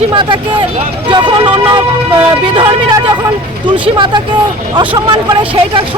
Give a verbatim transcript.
মাতাকে যখন অন্য বিধর্মীরা যখন তুলসী মাতাকে অসম্মান করে সেইটা